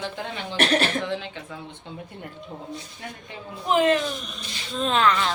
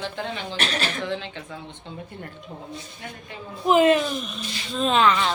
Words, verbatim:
ಥರ ನಂಗೊಂದು ಕೆಲಸದನ್ನೇ ಕೆಲಸ ಮುಗಿಸ್ಕೊಂಡ್ಬರ್ತೀನಿ. ನಡ್ದು ಹೋಗೋಣ.